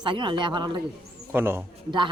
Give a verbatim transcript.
চারি নালে ভালো লাগে কোন